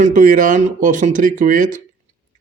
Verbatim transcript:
to Iran, option three Kuwait,